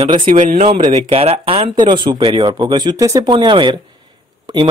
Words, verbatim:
recibe el nombre de cara anterosuperior, porque si usted se pone a ver,